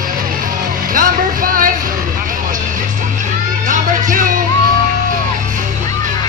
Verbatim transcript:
Number five. Number two.